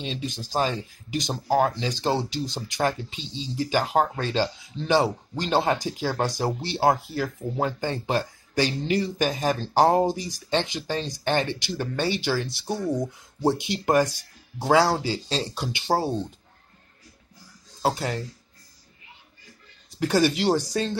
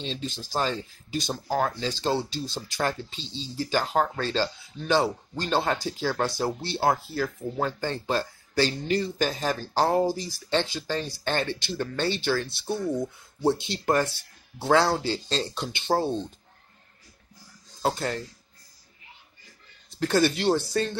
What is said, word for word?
and do some science, do some art, and let's go do some track and P E and get that heart rate up. No, we know how to take care of ourselves. We are here for one thing, but they knew that having all these extra things added to the major in school would keep us grounded and controlled. Okay? Because if you are single,